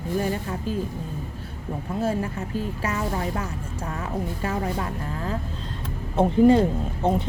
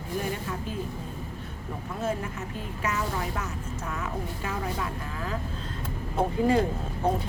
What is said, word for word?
นี่เลยนะคะพี่หลวงพ่อเงินนะคะพี่เก้าร้อยบาทนะจ๊ะองค์นี้เก้าร้อยบาทนะองค์ที่หนึ่งองค์